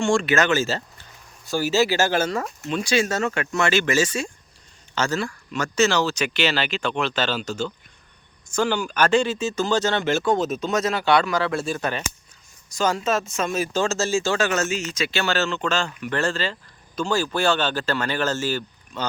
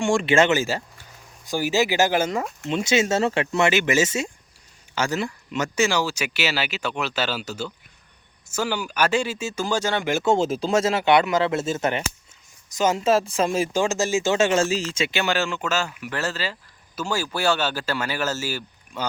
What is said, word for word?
ಮೂರು ಗಿಡಗಳಿದೆ. ಸೊ ಇದೇ ಗಿಡಗಳನ್ನು ಮುಂಚೆಯಿಂದನೂ ಕಟ್ ಮಾಡಿ ಬೆಳೆಸಿ ಅದನ್ನು ಮತ್ತೆ ನಾವು ಚಕ್ಕೆಯನ್ನಾಗಿ ತಗೊಳ್ತಾ ಇರೋವಂಥದ್ದು. ಸೊ ನಮ್ಮ ಅದೇ ರೀತಿ ತುಂಬ ಜನ ಬೆಳ್ಕೋಬೋದು, ತುಂಬ ಜನ ಕಾಡು ಮರ ಬೆಳೆದಿರ್ತಾರೆ. ಸೊ ಅಂಥ ಸಮಯ ತೋಟದಲ್ಲಿ ತೋಟಗಳಲ್ಲಿ ಈ ಚಕ್ಕೆ ಮರವನ್ನು ಕೂಡ ಬೆಳೆದ್ರೆ ತುಂಬ ಉಪಯೋಗ ಆಗುತ್ತೆ ಮನೆಗಳಲ್ಲಿ